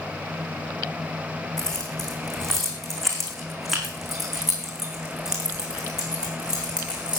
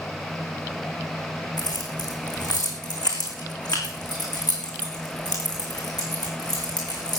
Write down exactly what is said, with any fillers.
(no speech)